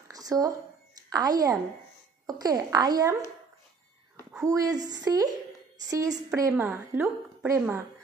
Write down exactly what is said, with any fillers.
So I am. Okay, I am. Who is she? She is Prema. Look, Prema.